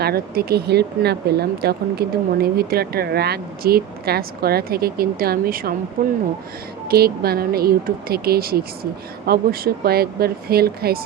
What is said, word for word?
কারোর থেকে হেল্প না পেলাম, তখন কিন্তু মনের ভিতরে একটা রাগ জেদ কাজ করা থেকে কিন্তু আমি সম্পূর্ণ কেক বানানো ইউটিউব থেকেই শিখছি। অবশ্য কয়েকবার ফেল খাইছি,